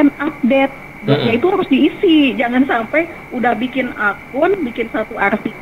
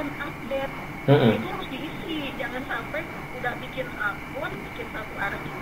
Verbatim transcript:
update. Mm-hmm. Itu harus diisi, jangan sampai udah bikin akun, bikin satu artikel